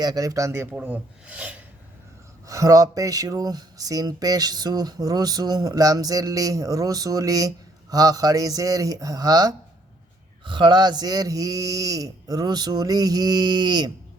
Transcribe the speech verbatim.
এক আলিফ টান দিয়ে পড়ব। র পেশ রু, সিন পেশ সু, রুসু, লাম জের লি, রুসুলি, হা খাড়ি জের হা, খড়া জের হি, রুসুলি হি।